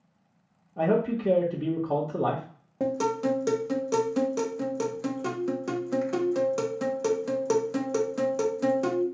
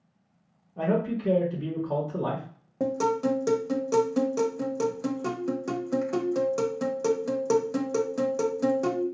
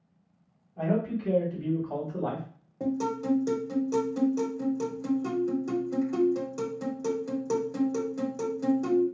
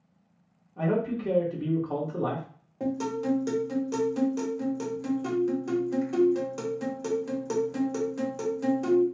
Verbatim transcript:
I hope you care to be recalled to life.